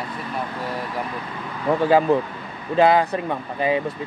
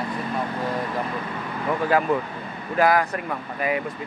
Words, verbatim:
Langsung mau ke Gambut. Mau ke Gambut. Udah sering Bang pakai bus